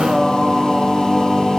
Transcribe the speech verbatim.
(no speech)